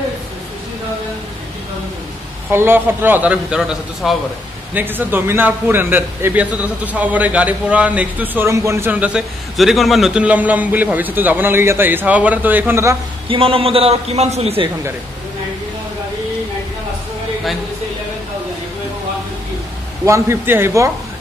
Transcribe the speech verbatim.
ষোল্ল সোতৰ হাজাৰৰ ভিতৰত আছে, তো চাব পাৰে। নেক্সট আছে Dominar four hundred, A B এছত আছে, তো চাব পাৰে। গাড়ী পৰা নেক্সটটো শ্ব'ৰুম কণ্ডিশ্যনত আছে। যদি কোনোবা নতুন ল'ম ল'ম বুলি ভাবিছে তো যাব নালাগে, ইয়াতে আহি চাব পাৰে। তো এইখন দাদা কিমানৰ মডেল আৰু কিমান চলিছে এইখন গাড়ী? ওৱান ফিফটি আহিব।